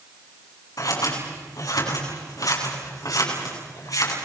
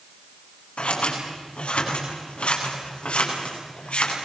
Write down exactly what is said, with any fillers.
(no speech)